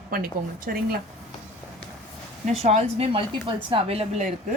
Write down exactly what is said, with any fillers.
பண்ணிக்கோங்க சரிங்களா. இந்த ஷால்ஸுமே மல்டிபல்ஸில் அவைலபிளாக இருக்குது.